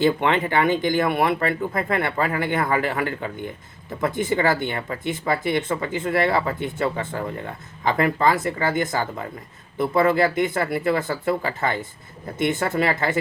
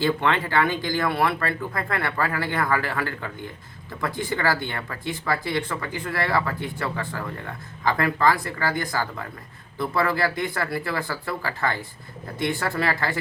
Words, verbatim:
ये पॉइंट हटाने के लिए हम वन पॉइंट टू फाइव है ना, पॉइंट हटाने के लिए हंड्रेड हंड्रेड कर दिए तो पच्चीस से करा दिए हैं, पच्चीस पाँचे एक सौ पच्चीस हो जाएगा, पच्चीस चौका सौ हो जाएगा। अब हम पाँच से करा दिए सात बार में तो ऊपर हो गया तिरसठ, नीचे होगा सत्सौ अट्ठाईस, तिरसठ में अट्ठाईस